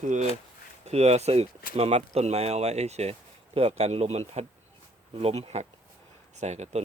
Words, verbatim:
คือคือสะอึกมามัดต้นไม้เอาไว้เฉยเพื่อกันลมมันพัดล้มหักใส่กับต้น